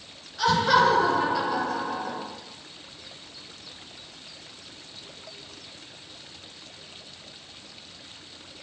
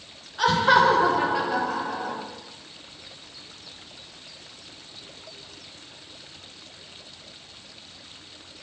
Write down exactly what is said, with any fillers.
(no speech)